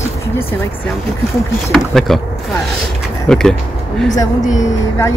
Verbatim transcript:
particulier, c'est vrai que c'est un peu plus compliqué. D'accord. Voilà. Ok. Nous avons des variétés